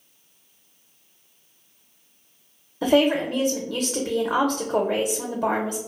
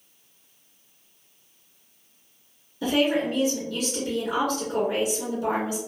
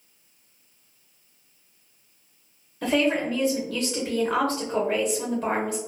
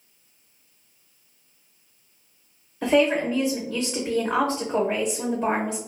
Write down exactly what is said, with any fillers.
A favorite amusement used to be an obstacle race when the barn was